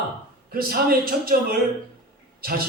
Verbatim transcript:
그 삶의 초점을 자신